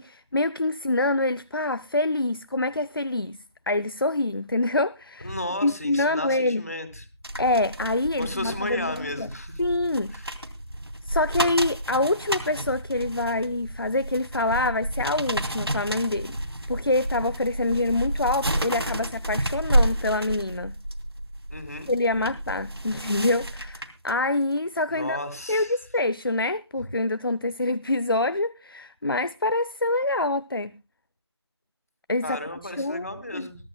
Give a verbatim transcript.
meio que ensinando ele, tipo, ah, feliz, como é que é feliz? Aí ele sorri, entendeu? Nossa, ensinar Ensinando ele. sentimento. É, aí Como ele se fosse começa a manhar mesmo. demonstrar. Sim. Só que aí a última pessoa que ele vai fazer, que ele falar, vai ser a última com a mãe dele. Porque ele tava oferecendo dinheiro muito alto, ele acaba se apaixonando pela menina. Uhum. Ele ia matar, entendeu? Aí, só que eu ainda não sei o Nossa. desfecho, né? Porque eu ainda tô no terceiro episódio, mas parece ser legal até. Ele se Caramba, parece apaixona. legal mesmo.